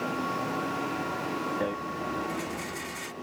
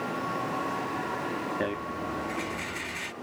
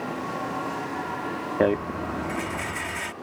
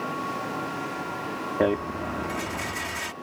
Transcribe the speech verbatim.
Okay.